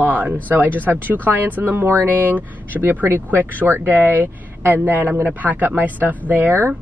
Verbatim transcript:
on. So I just have two clients in the morning, should be a pretty quick short day, and then I'm gonna pack up my stuff there.